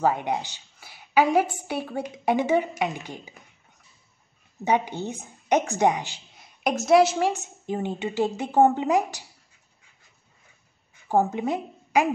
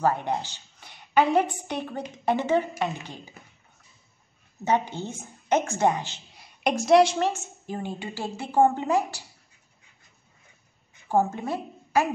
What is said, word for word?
y dash. And let's take with another AND gate, that is x dash. X dash means you need to take the complement, complement and